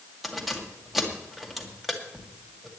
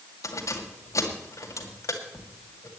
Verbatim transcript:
(no speech)